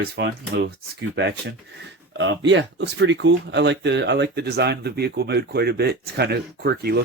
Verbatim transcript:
It's fun, a little scoop action. Um, yeah, looks pretty cool. I like the I like the design of the vehicle mode quite a bit. It's kind of quirky looking.